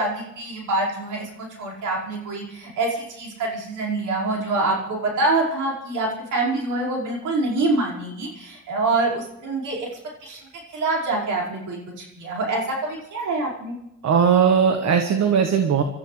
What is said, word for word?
शादी की बात जो है इसको छोड़ के आपने कोई ऐसी चीज़ का डिसीज़न लिया हो जो आपको पता था कि आपकी फैमिली जो है वो बिल्कुल नहीं मानेगी और उस उनके एक्सपेक्टेशन के खिलाफ जाके आपने कोई कुछ किया हो, ऐसा कभी किया है आपने? अ, ऐसे तो वैसे बहुत